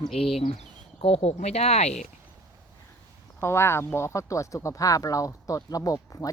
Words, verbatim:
เองโกหกไม่ได้เพราะว่าหมอเขาตรวจสุขภาพเราตรวจระบบหัว